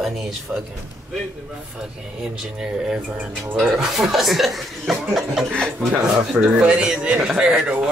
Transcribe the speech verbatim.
funniest fucking fucking engineer ever in the world. Nah, for real. The funniest engineer in the world.